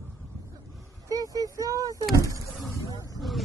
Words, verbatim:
This is awesome.